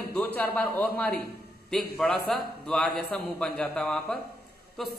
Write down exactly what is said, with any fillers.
दो चार बार और मारी तो एक बड़ा सा द्वार जैसा मुंह बन जाता है वहां पर। तो